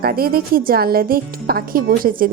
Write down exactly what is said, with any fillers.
দিয়ে দেখি জানলা দিয়ে একটি পাখি বসেছে।